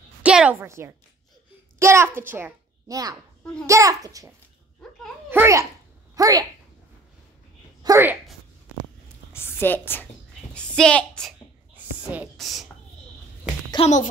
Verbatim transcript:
Get over here. Get off the chair. Now. Okay. Get off the chair. Okay. Hurry up. Hurry up. Hurry up. Sit. Sit. Sit. Come over